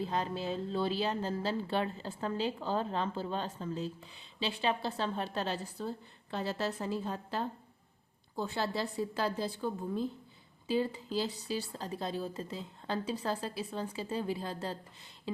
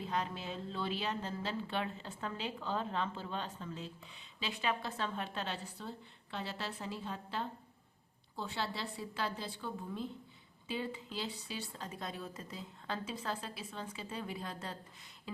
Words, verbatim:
बिहार में है, लोरिया, नंदनगढ़ स्तंभलेख और रामपुरवा स्तंभलेख। नेक्स्ट आपका समहर्ता राजस्व कहा जाता है सन्निघाता, कोषाध्यक्ष, सिद्धाध्यक्ष को भूमि तीर्थ ये शीर्ष अधिकारी होते थे। अंतिम शासक इस वंश के थे वीरहदत्त।